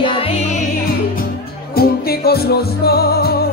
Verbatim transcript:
Y ahí, junticos los dos.